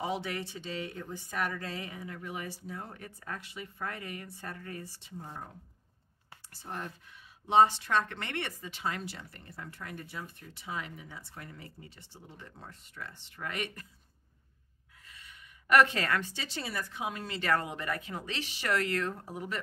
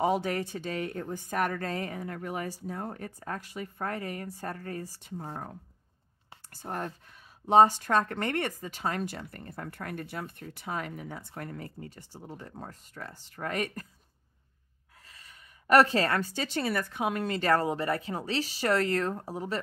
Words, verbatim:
all day today. It was Saturday, and I realized, no, it's actually Friday, and Saturday is tomorrow. So I've lost track of, maybe it's the time jumping. If I'm trying to jump through time, then that's going to make me just a little bit more stressed, right? Okay, I'm stitching, and that's calming me down a little bit. I can at least show you a little bit